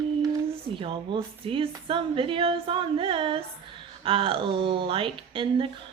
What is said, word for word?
y'all will see some videos on this. Uh, like in the